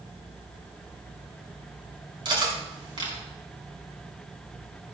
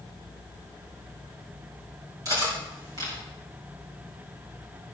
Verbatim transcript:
(no speech)